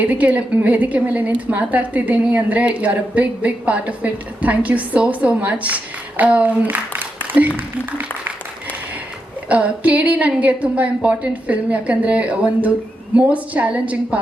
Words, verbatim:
ವೇದಿಕೆ ವೇದಿಕೆ ಮೇಲೆ ನಿಂತು ಮಾತಾಡ್ತಿದ್ದೀನಿ ಅಂದರೆ you are a big big part of it. Thank you so so much. K D ನನಗೆ ತುಂಬ ಇಂಪಾರ್ಟೆಂಟ್ ಫಿಲ್ಮ್, ಯಾಕಂದರೆ ಒಂದು ಮೋಸ್ಟ್ ಚಾಲೆಂಜಿಂಗ್